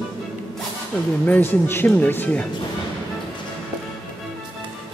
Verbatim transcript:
There'll be amazing chimneys here.